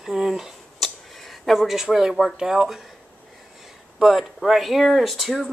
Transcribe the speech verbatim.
and never just really worked out. But right here is two of